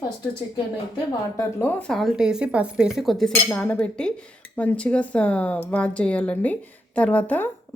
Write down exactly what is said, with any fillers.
First chicken అయితే వాటర్లో salt వేసి పసుపు వేసి కొద్దిసేపు నానబెట్టి మంచిగా వాష్ చేయాలండి. తర్వాత